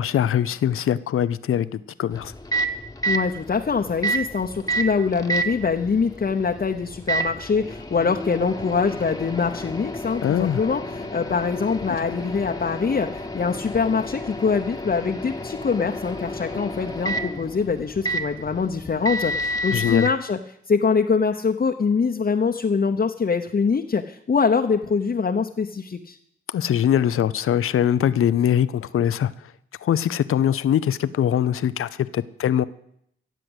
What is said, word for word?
J'ai à réussi aussi à cohabiter avec les petits commerces. Ouais, tout à fait, hein, ça existe, hein, surtout là où la mairie, bah, limite quand même la taille des supermarchés ou alors qu'elle encourage, bah, des marchés mixtes, hein, tout Ah, simplement. Heu, par exemple, à Livré à Paris, heu, il y a un supermarché qui cohabite, bah, avec des petits commerces, hein, car chacun en fait vient proposer, bah, des choses qui vont être vraiment différentes. Donc ce qui génial. marche, c'est quand les commerces locaux, ils misent vraiment sur une ambiance qui va être unique ou alors des produits vraiment spécifiques. C'est génial de savoir tout ça, ouais, je savais même pas que les mairies contrôlaient ça. Tu crois aussi que cette ambiance unique, est-ce qu'elle peut rendre aussi le quartier peut-être tellement